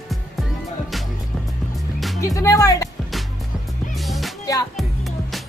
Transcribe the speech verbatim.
कितने वर्ड क्या